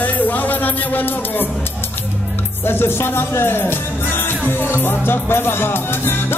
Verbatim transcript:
Ça c'est fan de Baba.